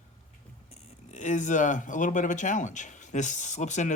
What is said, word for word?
is uh, a little bit of a challenge. This slips into